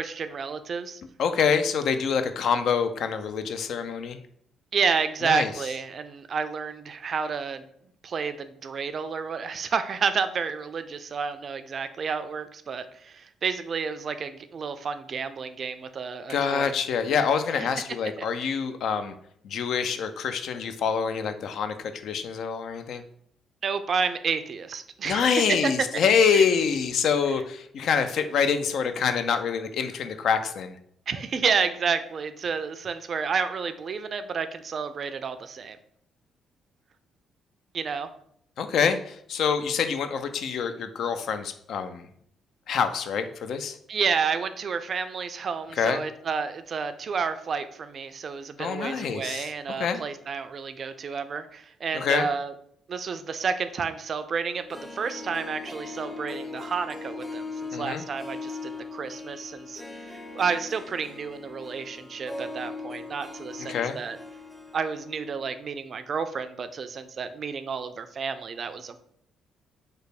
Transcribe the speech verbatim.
Christian relatives. Okay, so they do like a combo kind of religious ceremony. Yeah, exactly, Nice. and I learned how to play the dreidel or what sorry, I'm not very religious, so I don't know exactly how it works, but basically it was like a g little fun gambling game with a a dwarf. Gotcha. Yeah, I was gonna ask you, like, are you um Jewish or Christian? Do you follow any like the Hanukkah traditions at all or anything? Nope, I'm atheist. Nice. Hey, so you kind of fit right in, sort of, kind of, not really like in between the cracks then. Yeah, exactly, to a sense where I don't really believe in it, but I can celebrate it all the same. You know? Okay, so you said you went over to your your girlfriend's um house, right, for this? Yeah, I went to her family's home, so Okay. it's a it's a two-hour flight from me, so it was a bit Oh, of ways away nice. and a Okay. place I don't really go to ever, and, Okay. uh, this was the second time celebrating it, but the first time actually celebrating the Hanukkah with them, since last Mhm. time I just did the Christmas since I was still pretty new in the relationship at that point, not to the sense Okay. that I was new to, like, meeting my girlfriend, but to the sense that meeting all of her family, that was a